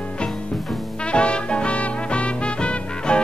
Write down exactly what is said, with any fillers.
(no speech)